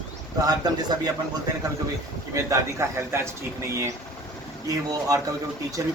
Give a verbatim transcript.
तो हरदम जैसा भी अपन बोलते हैं ना कभी कभी कि मेरी दादी का हेल्थ आज ठीक नहीं है, ये वो, और कभी कभी टीचर भी